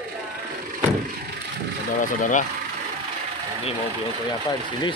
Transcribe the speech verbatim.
Saudara-saudara, ini mobil Toyota di sini